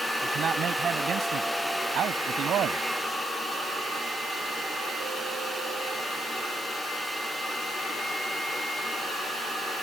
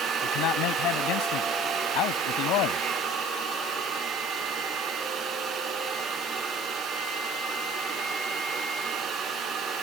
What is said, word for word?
You cannot make head against me. Out with the order.